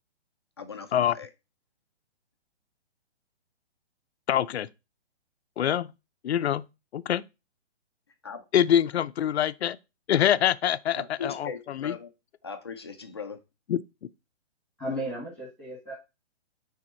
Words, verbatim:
I went off of uh, my A. Okay. Well, you know, okay. I, it didn't come through like that. I for me. Brother. I appreciate you, brother. I mean, I'm gonna just say it's that.